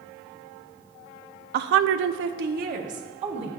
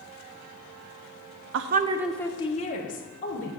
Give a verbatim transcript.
A hundred and fifty years, only